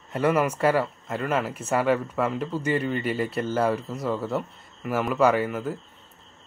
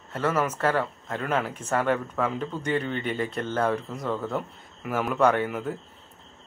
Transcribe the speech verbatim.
Hello നമസ്കാരം, അരുണാണ്. Kisan rabbit ഫാമിൻ്റെ പുതിയൊരു വീഡിയോയിലേക്ക് എല്ലാവർക്കും സ്വാഗതം. ഇന്ന് നമ്മൾ പറയുന്നത്